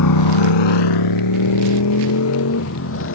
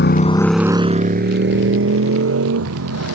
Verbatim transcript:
(no speech)